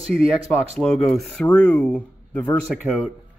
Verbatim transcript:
See the Xbox logo through the VersaCoat